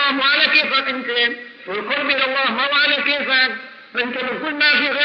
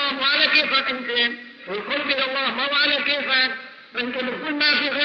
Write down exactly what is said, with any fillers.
الله وعلى كيفك انت، والقرب الى الله ما وعلى كيفك، فانت بتقول ما في غير